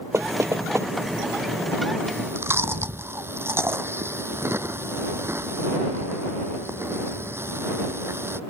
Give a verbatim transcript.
(no speech)